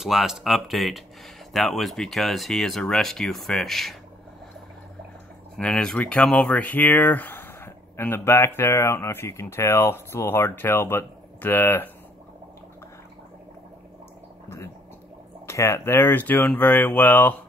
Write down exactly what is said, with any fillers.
last update. That was because he is a rescue fish. And then as we come over here in the back there, I don't know if you can tell, it's a little hard to tell, but the, the cat there is doing very well.